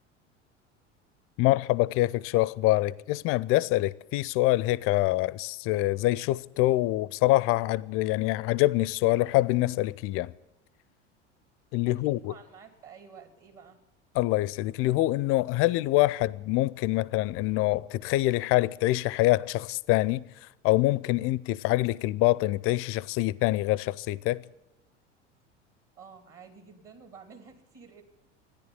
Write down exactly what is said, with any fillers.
مرحبا، كيفك؟ شو أخبارك؟ اسمع، بدي أسألك في سؤال هيك س- زي شفته، وبصراحة عد يعني عجبني السؤال وحاب إني أسألك إياه. اللي أكيد هو طبعا معاك في أي وقت. إيه بقى؟ الله يسعدك، اللي هو إنه هل الواحد ممكن مثلا إنه بتتخيلي حالك تعيشي حياة شخص ثاني، أو ممكن أنت في عقلك الباطن تعيشي شخصية ثانية غير شخصيتك؟ اه، عادي جدا وبعملها كتير.